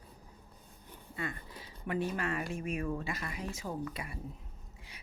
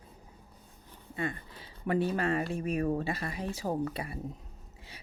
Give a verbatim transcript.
อ่ะวันนี้มารีวิวนะคะให้ชมกัน